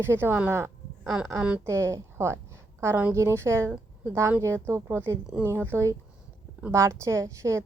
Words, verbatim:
বেশিতেও আনা আনতে হয়, কারণ জিনিসের দাম যেহেতু প্রতিনিয়তই বাড়ছে, সে